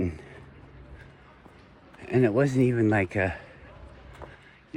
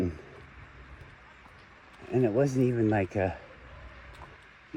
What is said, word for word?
And it wasn't even like a